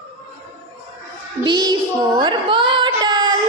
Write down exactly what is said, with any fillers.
B for bottle.